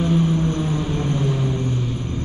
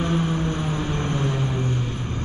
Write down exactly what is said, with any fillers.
(no speech)